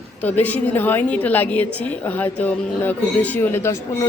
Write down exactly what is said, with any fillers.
তো বেশি দিন হয়নি, এটা লাগিয়েছি, হয়তো খুব বেশি হলে দশ পনেরো